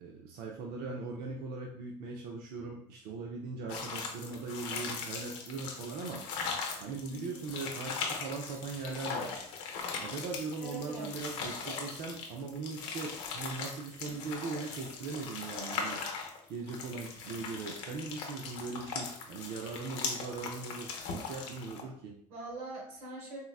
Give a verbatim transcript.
E, sayfaları hani organik olarak büyütmeye çalışıyorum. İşte olabildiğince arkadaşlarıma da yolluyorum, paylaştırıyorum falan ama hani bu biliyorsun böyle karşıda falan satan yerler var. Acaba diyorum onlardan biraz desteklersem ama bunun işte hani nasıl bir sonucu olduğu yani kestiremedim yani. Gelecek olan kitleye göre. Sen ne düşünüyorsun böyle bir şey? Hani yararımız olur, zararımız olur, hiç yapmıyordur ki. Valla sen şöyle